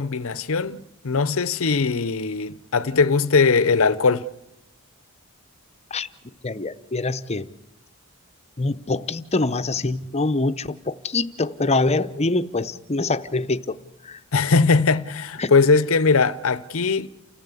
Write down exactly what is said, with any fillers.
Combinación, no sé si a ti te guste el alcohol. Ya, ya, vieras que un poquito nomás así, no mucho, poquito, pero a ver, dime pues, me sacrifico. Pues es que mira, aquí